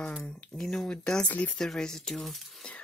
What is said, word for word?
um, you know, it does leave the residue